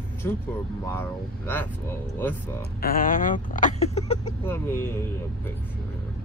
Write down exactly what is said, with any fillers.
Supermodel. That's Alyssa. Uh, okay. Let me get a picture.